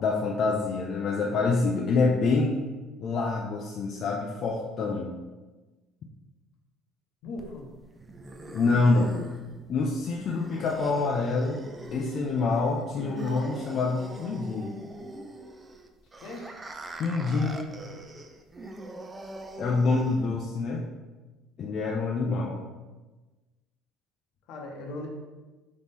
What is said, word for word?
da fantasia, né? Mas é parecido. Ele é bem largo, assim, sabe? Fortão. Não, não. No sítio do Pica-Pau Amarelo, esse animal tinha um nome chamado Quindim. Quindim é o dono do doce, né? Ele era um animal. Cara, era um